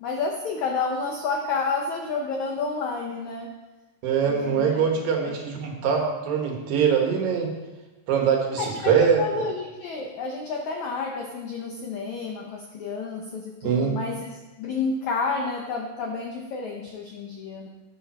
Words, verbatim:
Mas assim, cada um na sua casa jogando online, né? É, não é igual antigamente juntar a turma inteira ali, né? Pra andar de É, de vez em quando a bicicleta. gente, a gente até marca, assim, de ir no cinema com as crianças e tudo, Sim. mas es- brincar, né, tá, tá bem diferente hoje em dia.